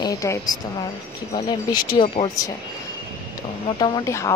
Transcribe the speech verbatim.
এই টাইপস তোমার কি বলে বৃষ্টিও পড়ছে তো মোটামুটি